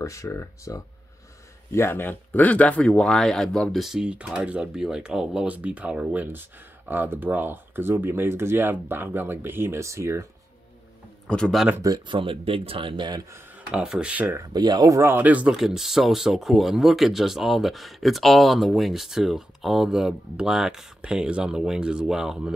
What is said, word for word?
for sure. So, yeah, man. But this is definitely why I'd love to see cards that would be like, oh, lowest beat power wins uh, the Brawl. Because it would be amazing. Because you have background like Behemoths here, which would benefit from it big time, man. Uh, for sure. But yeah, overall, it is looking so, so cool. And look at just all the, it's all on the wings too. All the black paint is on the wings as well.